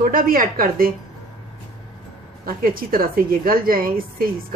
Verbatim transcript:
soda भी add कर दें ताकि अच्छी तरह से ये गल जाएं, इससे इसका